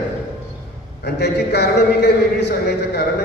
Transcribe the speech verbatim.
आणि त्याची कारणं मी काही वेगळी सांगायचं कारण